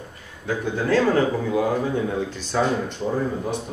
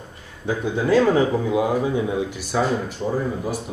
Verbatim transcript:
Dakle, da nema nagomilavanja na elektrisanje na čvorovima, dosta